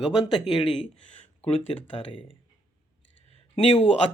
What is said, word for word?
ಭಗವಂತ ಹೇಳಿ ಕುಳಿತಿರ್ತಾರೆ. ನೀವು